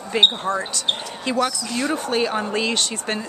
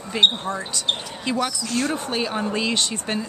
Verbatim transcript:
big heart. He walks beautifully on leash. He's been